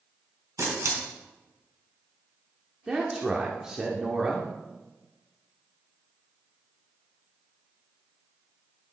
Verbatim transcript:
"That's right," said Nora.